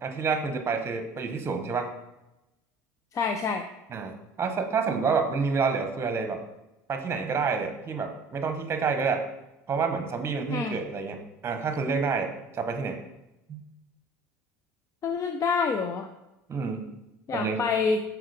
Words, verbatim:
อันที่แรกคุณจะไปคือไปอยู่ที่สูงใช่ป่ะใช่ใช่อ่าถ้าถ้าสมมติว่าแบบมันมีเวลาเหลือเฟือเลยแบบไปที่ไหนก็ได้เลยที่แบบไม่ต้องที่ใกล้ๆก็ได้เพราะว่าเหมือนซอมบี้มันเพิ่งเกิดอะไรเงี้ยอ่าถ้าคุณเลือกได้จะไปที่ไหนถ้าเลือกได้เหรออืมอยากไป